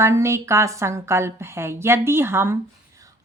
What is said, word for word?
करने का संकल्प है। यदि हम